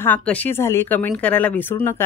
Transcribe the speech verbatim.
हा कशी झाली कमेंट करायला विसरू नका।